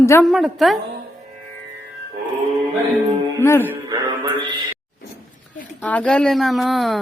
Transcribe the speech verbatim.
jump ಮಾಡುತ್ತ ನೋಡ್ರಿ ಆಗಲೇ ನಾನು